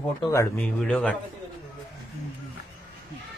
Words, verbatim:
Photo काढ, मी video काढ.